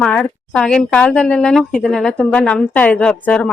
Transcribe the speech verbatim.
ಮಾಡ್ ಆಗಿನ ಕಾಲದಲ್ಲೆಲ್ಲಾನು ಇದನ್ನೆಲ್ಲ ತುಂಬಾ ನಂಬ್ತಾ ಇದ್ರು, ಅಬ್ಸರ್ವ್